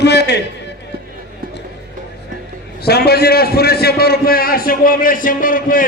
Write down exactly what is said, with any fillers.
संभाजीराज पुरे शंभर रुपये, हर्ष गोबळे शंभर रुपये.